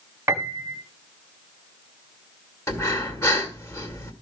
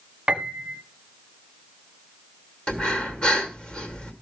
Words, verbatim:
(no speech)